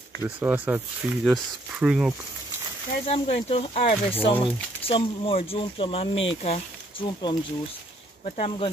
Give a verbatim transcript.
This Sausage tree just spring up. Guys, I'm going to harvest wow. some some more June plum and make a June plum juice. But I'm going